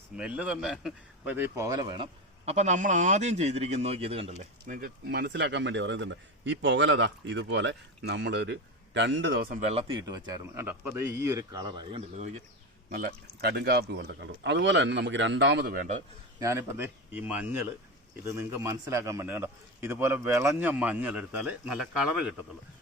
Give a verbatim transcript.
Smell തന്നെ അപ്പോൾ ഇത് പുകല വേണം. അപ്പം നമ്മൾ ആദ്യം ചെയ്തിരിക്കുന്ന നോക്കി ഇത് കണ്ടല്ലേ, നിങ്ങൾക്ക് മനസ്സിലാക്കാൻ വേണ്ടി പറയുന്നുണ്ട്. ഈ പുകലതാ ഇതുപോലെ നമ്മളൊരു രണ്ട് ദിവസം വെള്ളത്തിൽ ഇട്ട് വെച്ചായിരുന്നു കണ്ടോ. അപ്പോൾ അത് ഈ ഒരു കളറായി കണ്ടില്ലേ, നോക്കി നല്ല കടുങ്കാപ്പി പോലത്തെ കളർ. അതുപോലെ തന്നെ നമുക്ക് രണ്ടാമത് വേണ്ടത്, ഞാനിപ്പോൾ ദേ ഈ മഞ്ഞൾ, ഇത് നിങ്ങൾക്ക് മനസ്സിലാക്കാൻ വേണ്ടി കണ്ടോ, ഇതുപോലെ വിളഞ്ഞ മഞ്ഞൾ എടുത്താൽ നല്ല കളറ് കിട്ടത്തുള്ളൂ.